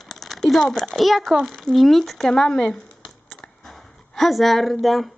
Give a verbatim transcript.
I dobra, jako limitkę mamy hazarda.